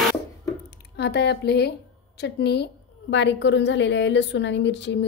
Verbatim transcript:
आता आहे आपले हे चटणी बारीक करून झालेली आहे, लसूण आणि मिरची